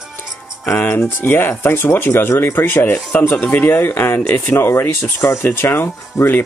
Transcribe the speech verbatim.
And yeah, thanks for watching, guys. I really appreciate it. Thumbs up the video, and if you're not already, subscribe to the channel. Really